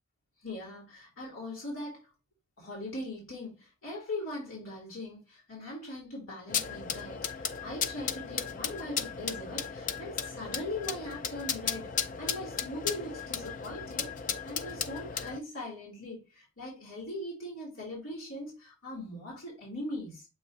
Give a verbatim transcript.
Yeah, and also that holiday eating, everyone's indulging, and I'm trying to balance my diet. I try to take one bite of dessert, and suddenly my app turned red, and my smoothie looks disappointed, and my phone cries silently. Like healthy eating and celebrations are mortal enemies.